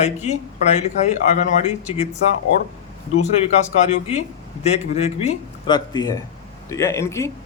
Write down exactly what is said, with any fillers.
की पढ़ाई लिखाई, आंगनवाड़ी, चिकित्सा और दूसरे विकास कार्यों की देख रेख भी रखती है। ठीक है, इनकी